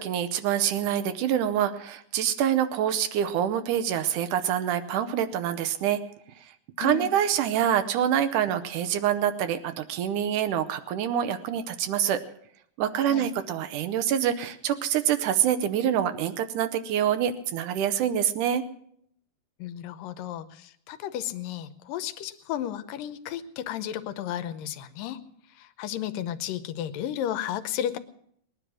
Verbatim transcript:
時に一番信頼できるのは、自治体の公式ホームページや生活案内パンフレットなんですね。管理会社や町内会の掲示板だったり、あと近隣への確認も役に立ちます。わからないことは遠慮せず、直接尋ねてみるのが円滑な適用につながりやすいんですね。なるほど。ただですね、公式情報も分かりにくいって感じることがあるんですよね。初めての地域でルールを把握するため